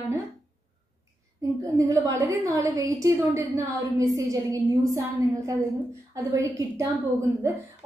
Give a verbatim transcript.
നിങ്ങൾക്ക് നിങ്ങൾ വളരെ നാൾ വെയിറ്റ് ചെയ്തുകൊണ്ടിരുന്ന ആ ഒരു മെസ്സേജ് അല്ലെങ്കിൽ ന്യൂസാണ് നിങ്ങൾക്ക് അതിന് അതുവഴി കിട്ടാൻ പോകുന്നത്.